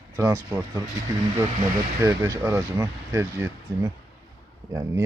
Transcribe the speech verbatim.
Transporter iki bin dört model T beş aracımı tercih ettiğimi, yani niye